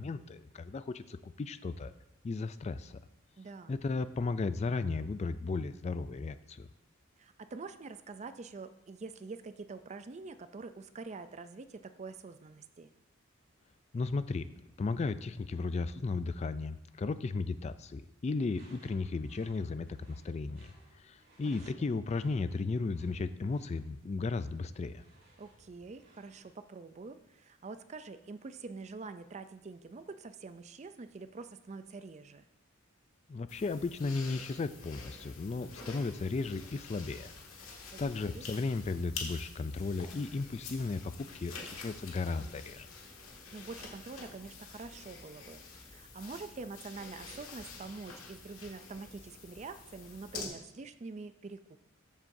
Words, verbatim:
моменты, когда хочется купить что-то из-за стресса. Да. Это помогает заранее выбрать более здоровую реакцию. А ты можешь мне рассказать еще, если есть какие-то упражнения, которые ускоряют развитие такой осознанности? Но смотри, помогают техники вроде осознанного дыхания, коротких медитаций или утренних и вечерних заметок от настроения. И такие упражнения тренируют замечать эмоции гораздо быстрее. Окей, хорошо, попробую. А вот скажи, импульсивные желания тратить деньги могут совсем исчезнуть или просто становятся реже? Вообще обычно они не исчезают полностью, но становятся реже и слабее. Также Окей. со временем появляется больше контроля, и импульсивные покупки случаются гораздо реже. Ну, больше контроля, конечно, хорошо было бы. А может ли эмоциональная осознанность помочь и с другими автоматическими реакциями, ну, например, с лишними перекупами?